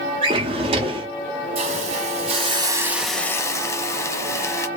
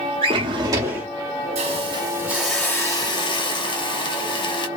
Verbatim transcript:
(no speech)